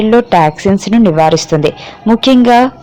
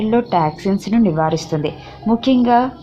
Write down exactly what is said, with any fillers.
లో టాక్సిన్స్ ను నివారిస్తుంది. ముఖ్యంగా